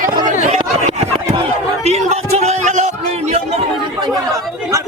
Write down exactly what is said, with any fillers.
তিন বছর হয়ে গেল আপনি নিয়ম